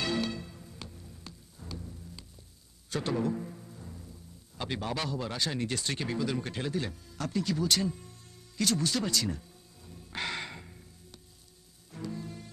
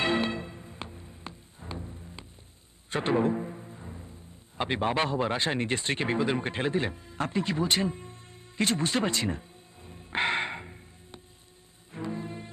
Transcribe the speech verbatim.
সত্যবাবু, আপনি বাবা হবার আশায় নিজের স্ত্রীকে বিপদের মুখে ঠেলে দিলেন। আপনি কি বলছেন কিছু বুঝতে পারছি না।